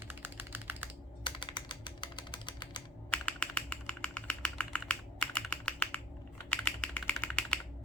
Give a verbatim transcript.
(no speech)